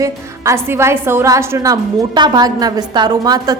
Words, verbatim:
આ સિવાય સૌરાષ્ટ્રના મોટા ભાગના વિસ્તારોમાં